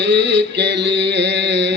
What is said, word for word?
के लिए